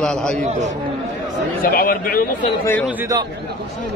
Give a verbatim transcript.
الله الحبيب ده سبعة وأربعين ونص الفيروزي ده.